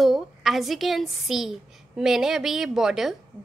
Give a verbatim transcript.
तो as you can see मैंने अभी ये बॉर्डर